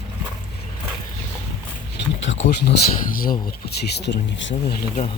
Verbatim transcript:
Тут також у нас завод по цій стороні. Все виглядає